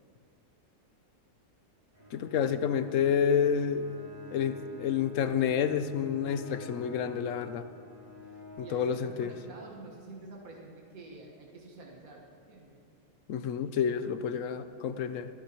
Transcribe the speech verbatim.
Sí, porque básicamente el, el internet es una distracción muy grande, la verdad, en Y al todos los estar sentidos. conectado no se siente esa presión de que hay que socializar, ¿sí entiendes? Ujú, sí, eso lo puedo llegar a comprender.